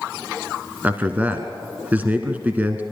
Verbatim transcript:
After that, his neighbors began to